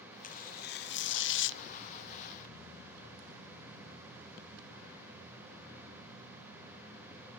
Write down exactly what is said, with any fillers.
(no speech)